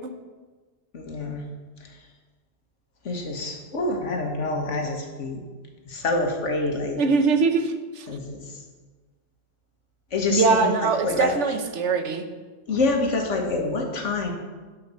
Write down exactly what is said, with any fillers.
Yeah. It's just, oh, I don't know. I just be so afraid. Like, it's just, it just yeah, seems no, like, it's like, definitely scary. yeah, because like at what time